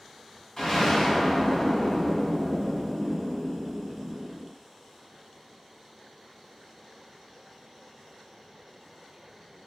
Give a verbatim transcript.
(no speech)